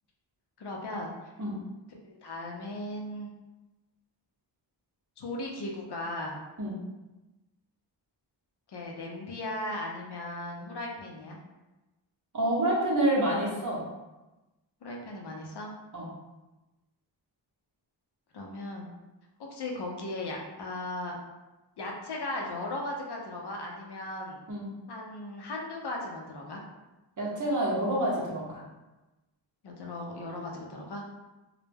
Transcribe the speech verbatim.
그러면 어, 그 다음엔 조리기구가 어. 이렇게 냄비야 아니면 후라이팬이야? 어, 후라이팬을 많이 써. 후라이팬을 많이 써? 어, 그러면 혹시 거기에 야, 아, 야채가 여러 가지가 들어가? 아니면 응. 한, 한두 가지만 들어가? 야채가 여러 가지 들어가. 여러, 여러 가지가 들어가?